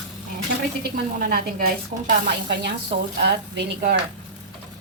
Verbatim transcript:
Ayan, syempre titikman muna natin guys kung tama yung kanyang salt at vinegar.